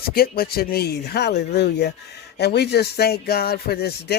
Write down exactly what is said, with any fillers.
Get what you need. Hallelujah. And we just thank God for this day.